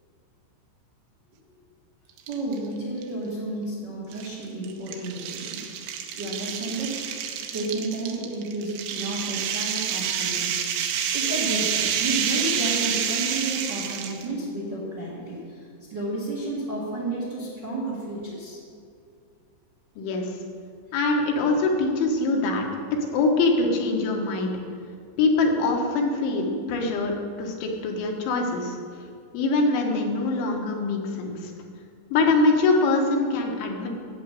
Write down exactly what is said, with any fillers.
Oh, maturity also means not rushing before intimacy. You understand it? Taking time to think is not a sign of absolute. It's a gesture. You don't try to continue our commitments without clarity. Slow decisions often lead to stronger futures. Yes. And it also teaches you that it's okay to change your mind. People often feel pressured to stick to their choices, even when they no longer make sense. But a mature person can admit